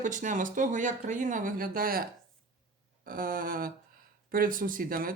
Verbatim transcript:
Почнемо з того, як країна виглядає е, перед сусідами.